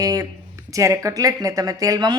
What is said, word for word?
એ જ્યારે કટલેટને તમે તેલમાં